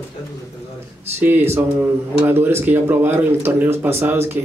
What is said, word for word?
Sí, son jugadores que ya probaron en torneos pasados que